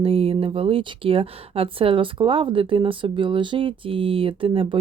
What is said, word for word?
Вони невеличкі, а це розклав, дитина собі лежить і ти не боїшся.